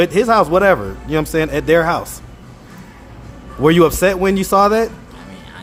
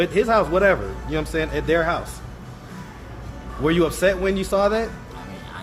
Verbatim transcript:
At his house, whatever. You know what I'm saying? At their house. Were you upset when you saw that?